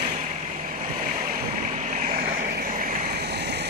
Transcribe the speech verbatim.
(no speech)